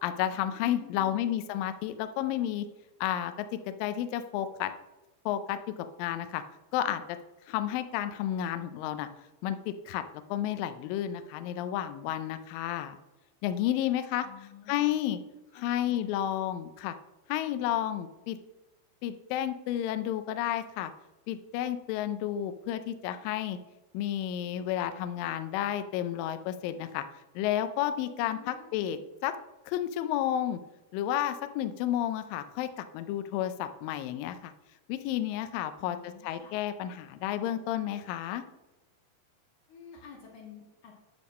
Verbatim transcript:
อาจจะทำให้เราไม่มีสมาธิ แล้วก็ไม่มี อ่า กระจิตกระใจที่จะโฟกัส โฟกัสอยู่กับงานน่ะค่ะ ก็อาจจะทำให้การทำงานของเราน่ะมันติดขัด แล้วก็ไม่ไหลลื่นนะคะในระหว่างวันน่ะค่ะ อย่างงี้ดีไหมคะ? ให้ ให้ลองค่ะ ให้ลองปิด ปิดแจ้งเตือนดูก็ได้ค่ะ ปิดแจ้งเตือนดูเพื่อที่จะให้มีเวลาทำงานได้เต็ม ร้อยเปอร์เซ็นต์ น่ะค่ะ แล้วก็มีการพักเบรกสัก ครึ่ง ชั่วโมง หรือว่าสัก หนึ่ง ชั่วโมงอะค่ะ ค่อยกลับมาดูโทรศัพท์ใหม่ อย่างเงี้ยค่ะ วิธีเนี้ยค่ะพอจะใช้แก้ปัญหาได้เบื้องต้นไหมคะ? อืม อาจจะเป็น อาจ